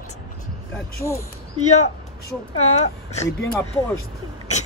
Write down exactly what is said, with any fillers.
Cachorro. Yeah. Cachorro. Ah. E bem aposto.